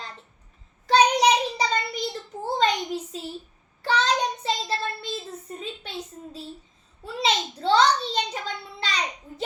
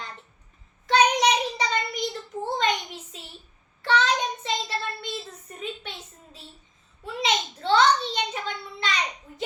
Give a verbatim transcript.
கல்லறிந்தவன் மீது பூவை வீசி காயம் செய்தவன் மீது சிரிப்பை சிந்தி உன்னை துரோகி என்றவன் முன்னால்